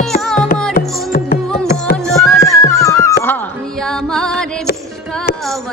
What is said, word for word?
আমার বন্ধু মনোরা আমারে